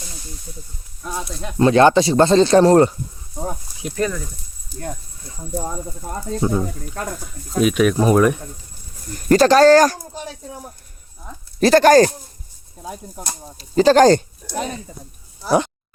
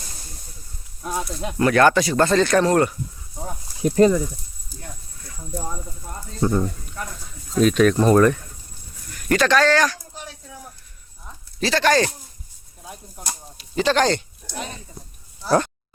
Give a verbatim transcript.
म्हणजे आता शिक बसायला काय मोहळ हे फेल झाले इथं एक मोहळ आहे. इथं काय आहे या इथं काय आहे इथं काय आहे